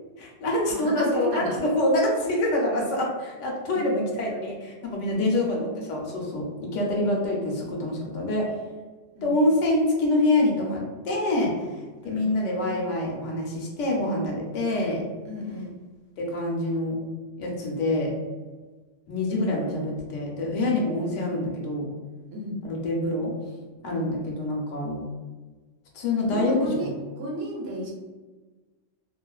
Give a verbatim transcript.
ランチとかそのランチとかお腹空いてたからさ、あとトイレも行きたいのに、なんかみんな電車とか乗ってさ、そうそう、行き当たりばったりってすごい楽しかった。で、で温泉付きの部屋に泊まって、でみんなでワイワイお話ししてご飯食べて、うん、って感じのやつで、にじぐらいまで喋ってて、で部屋にも温泉あるんだけど、うん、露天風呂あるんだけど、なんかあの普通の大浴場。ごにんで